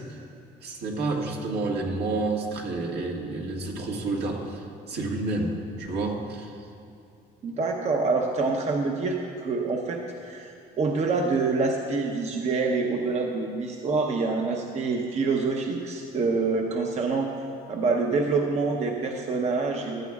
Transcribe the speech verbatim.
Ce n'est pas justement les monstres et, et- et les autres soldats, c'est lui-même, tu vois. D'accord. Alors, tu es en train de me dire que, en fait, au-delà de l'aspect visuel et au-delà de l'histoire, il y a un aspect philosophique euh, concernant ah bah, le développement des personnages